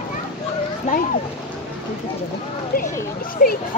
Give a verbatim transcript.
Slide.